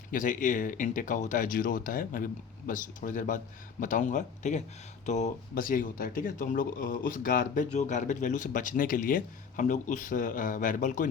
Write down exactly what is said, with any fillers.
जैसे इंटेक का होता है जीरो होता है, मैं भी बस थोड़ी देर बाद बताऊंगा, ठीक है। तो बस यही होता है, ठीक है। तो हम लोग उस गार्बेज जो गार्बेज वैल्यू से बचने के लिए हम लोग उस वेरिएबल को